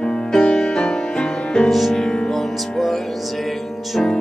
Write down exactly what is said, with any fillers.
She once was a true